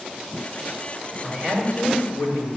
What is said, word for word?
My attitude would be